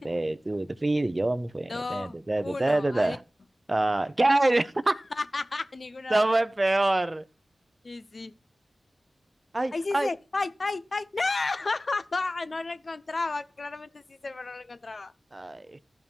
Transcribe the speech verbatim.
Để từ từ phi thì yo fue. Dos, uno, ahí. Ah, ¿qué? Ninguna. Eso fue peor. Y sí. Ay, ay, sí, ay. Sí. Ay, ay, ay, no. No lo encontraba. Claramente sí se, pero no lo encontraba. Ay.